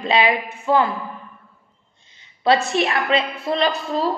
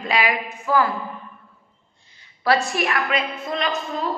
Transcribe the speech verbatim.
Platform. પછી આપણે શું લખશું?